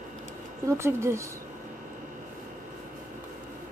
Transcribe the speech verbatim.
It looks like this.